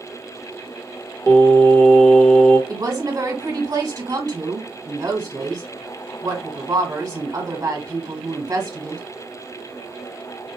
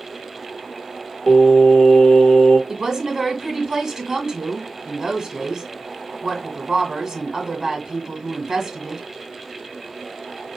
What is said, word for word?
It wasn't a very pretty place to come to in those days, what with the robbers and other bad people who infested it.